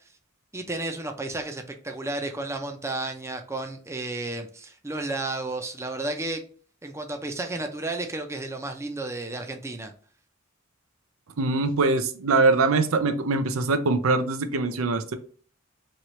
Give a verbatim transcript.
y tenés unos paisajes espectaculares con las montañas, con eh, los lagos. La verdad que en cuanto a paisajes naturales, creo que es de lo más lindo de, de Argentina. Mm, pues la verdad me, está- me, me empezaste a comprar desde que mencionaste